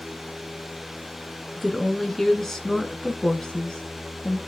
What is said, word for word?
He could only hear the snort of the horses and